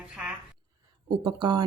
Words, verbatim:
นะคะอุปกรณ์